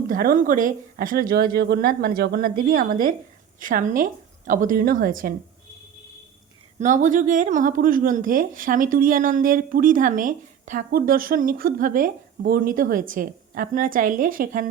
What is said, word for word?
ধারণ করে আসলে জয় জগন্নাথ মানে জগন্নাথ দেবী আমাদের সামনে অবতীর্ণ হয়েছেন। নবযুগের মহাপুরুষ গ্রন্থে স্বামী তুরীয়ানন্দের পুরীধামে ঠাকুর দর্শন নিখুঁতভাবে বর্ণিত হয়েছে। আপনারা চাইলে সেখান